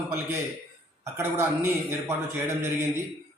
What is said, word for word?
పలికే అక్కడ కూడా అన్ని ఏర్పాట్లు చేయడం జరిగింది.